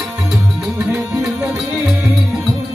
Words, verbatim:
(no speech)